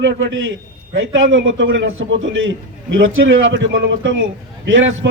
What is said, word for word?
రైతాంగం మొత్తం కూడా నష్టపోతుంది. మీరు వచ్చారు కాబట్టి మనం మొత్తము బీఆర్ఎస్